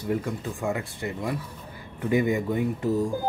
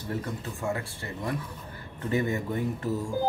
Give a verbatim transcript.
Welcome to Forex Trade One. Today we are going to